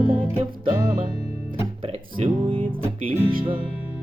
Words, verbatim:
таке вдома працює циклічно.